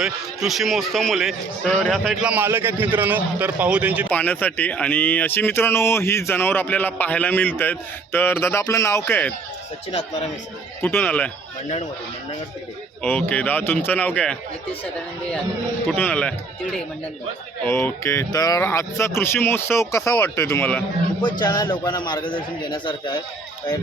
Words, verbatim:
कृषी महोत्सव मुले तर ह्या साईडला मालक आहेत मित्रांनो, तर पाहू त्यांची पाण्यासाठी। आणि अशी मित्रांनो ही जनावर आपल्याला पाहायला मिळत आहेत। तर दादा आपलं नाव काय आहे? सचिन आत्माराम। कुठून आलाय? मंडणमधून, मंडणगड तिडे। ओके दादा तुमचं नाव काय? नितीश सदानंद यादव। कुठून आलाय? तिडे, मंडणगड। ओके तर आजचा कृषी महोत्सव कसा वाटतोय तुम्हाला? खूपच छान आहे, लोकांना मार्गदर्शन देण्यासारखं आहे।